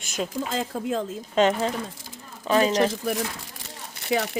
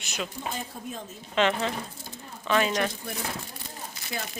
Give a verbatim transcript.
Şu. Bunu ayakkabıya alayım. Hı hı. Aynen. Çocukların kıyafet